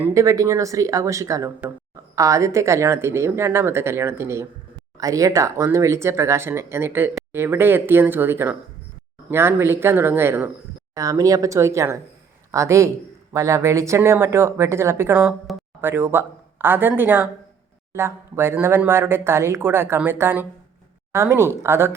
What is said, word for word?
രണ്ട് wedding anniversary ആഘോഷിക്കാമല്ലോ. ആദ്യത്തെ കല്യാണത്തിൻ്റെയും രണ്ടാമത്തെ കല്യാണത്തിൻ്റെയും. അരിയേട്ടാ ഒന്ന് വിളിച്ച പ്രകാശനെ, എന്നിട്ട് എവിടെ എത്തിയെന്ന് ചോദിക്കണം. ഞാൻ വിളിക്കാൻ തുടങ്ങുമായിരുന്നു. യാമിനി അപ്പം ചോദിക്കുകയാണ്, അതേ വല്ല വെളിച്ചെണ്ണയോ മറ്റോ വെട്ടി തിളപ്പിക്കണോ? അപ്പം രൂപ, അതെന്തിനാ? അല്ല വരുന്നവന്മാരുടെ തലയിൽ കൂടെ കമിഴ്ത്താൻ. യാമിനി, അതൊക്കെ